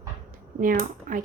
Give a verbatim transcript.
Now I